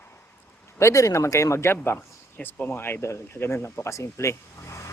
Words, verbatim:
Pwede rin naman kayo magyabang. Yes po mga idol, ganun lang po kasimple.